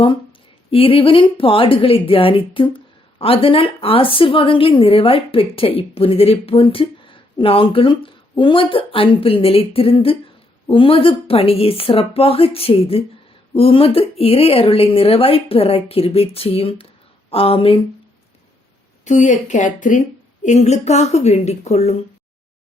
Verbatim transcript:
இறைவனின் பாடுகளை தியானித்தும் அதனால் ஆசீர்வாதங்களை நிறைவாய் பெற்ற இப்புனிதரை போன்று நாங்களும் உமது அன்பில் நிலைத்திருந்து உமது பணியை சிறப்பாக செய்து உமது இறை அருளை நிறைவாய் பெற கிருபை செய்யும். ஆமேன். தூய கேத்ரின் எங்களுக்காக வேண்டிக் கொள்ளும்.